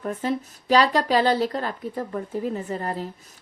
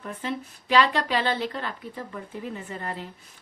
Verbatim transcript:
Person प्यार का प्याला लेकर आपकी तरफ बढ़ते हुए नजर आ रहे हैं।